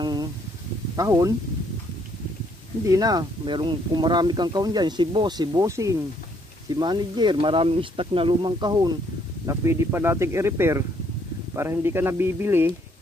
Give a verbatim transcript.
kahon. Hindi na. Merong, kung marami kang kahon dyan, si boss, si bossing, si manager, maraming stock na lumang kahon na pwede pa nating i-repair para hindi ka nabibili